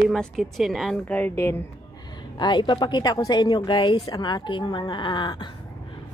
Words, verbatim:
Mas Kitchen and Garden. Uh, ipapakita ko sa inyo guys ang aking mga uh,